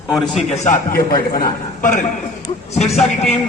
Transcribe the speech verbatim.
और इसी के साथ ये पॉइंट बना। पर सिरसा की टीम